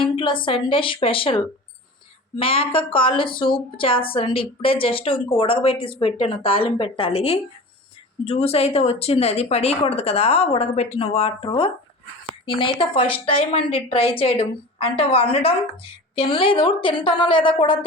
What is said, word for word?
ఇంట్లో Sunday special మేక కాళ్ళు సూప్ చేస్తానండి. ఇప్పుడే జస్ట్ ఇంక ఉడకబెట్టేసి పెట్టాను, తాలింపు పెట్టాలి. జ్యూస్ అయితే వచ్చింది, అది పడేయకూడదు కదా ఉడకబెట్టిన వాటరు. నేనైతే ఫస్ట్ టైం అండి ట్రై చేయడం, అంటే వండడం తినలేదు, తింటానో లేదా కూడా